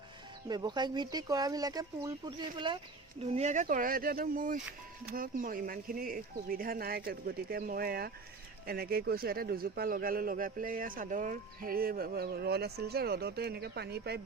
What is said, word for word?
ব্যৱসায়িক ভিত্তিক কৰাবিলাকে পুল পুতি পেলাই ধুনীয়াকৈ কৰে। এতিয়াতো মোৰ ধৰক মই ইমানখিনি সুবিধা নাই, গতিকে মই এয়া এনেকৈয়ে কৈছোঁ। ইয়াতে দুজোপা লগালোঁ, লগাই পেলাই এয়া চাদৰ হেৰি ৰদ আছিল যে ৰদতে এনেকৈ পানী পাইপ